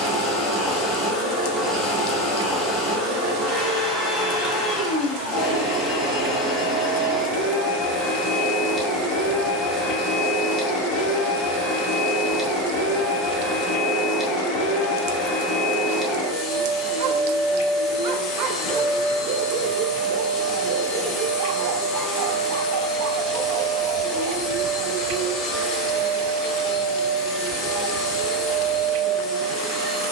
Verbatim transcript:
(no speech)